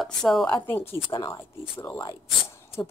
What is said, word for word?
So I think he's gonna like these little lights.